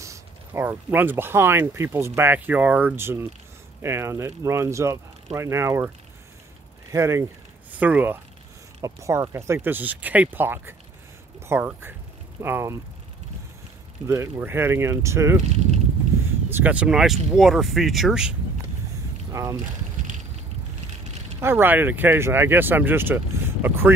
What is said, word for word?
or runs behind people's backyards, and and it runs up. Right now we're heading through a, a park. I think this is Kapok Park um, that we're heading into. It's got some nice water features. Um, I ride it occasionally. I guess I'm just a, a creature.